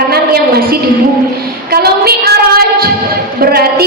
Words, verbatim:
kanan yang masih di bumi. Kalau mi'raj berarti